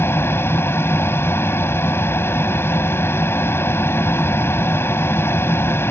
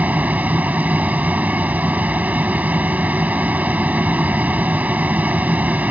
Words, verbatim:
(no speech)